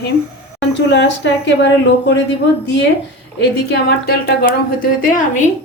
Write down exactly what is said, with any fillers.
চুলা আঁচটা একেবারে লো করে দিব, দিয়ে এদিকে আমার তেলটা গরম হতে হতে আমি